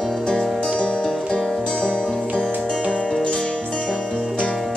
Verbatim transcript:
(no speech)